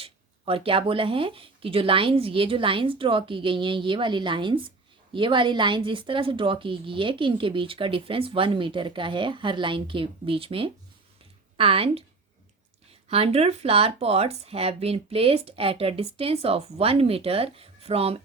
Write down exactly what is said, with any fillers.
और क्या बोला है कि जो लाइंस, ये जो लाइंस ड्रॉ की गई हैं, ये वाली लाइंस, ये वाली लाइंस इस तरह से ड्रॉ की गई है कि इनके बीच का डिफरेंस वन मीटर का है हर लाइन के बीच में। And hundred flower pots have been placed at a distance of one metre from